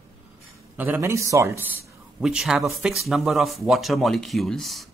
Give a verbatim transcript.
Now there are many salts which have a fixed number of water molecules